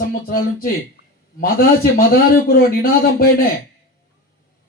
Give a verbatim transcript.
సంవత్సరాల నుంచి మదాసి మదారుకురు నినాదం పైనే